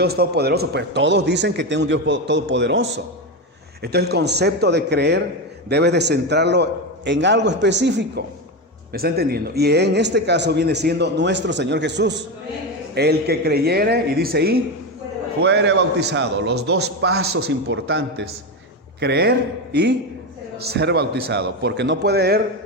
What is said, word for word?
Dios todopoderoso, pues todos dicen que tiene un Dios todopoderoso. Entonces el concepto de creer debes de centrarlo en algo específico. ¿Me está entendiendo? Y en este caso viene siendo nuestro Señor Jesús. El que creyere, y dice ahí, fuere bautizado. Los dos pasos importantes, creer y ser bautizado. Porque no puede